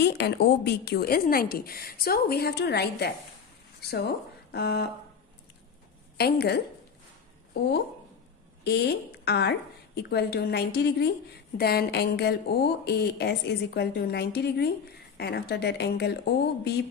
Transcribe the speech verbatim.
and O B Q is ninety. So we have to write that. So uh, angle O A R equal to ninety degree, then angle O A S is equal to ninety degree, and after that angle O B